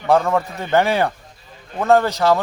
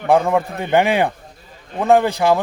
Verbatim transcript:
ਮਰਨ ਵਰਤ ਤੇ ਬਹਿਣੇ ਆ ਉਹਨਾਂ ਵਿੱਚ ਸ਼ਾਮਲ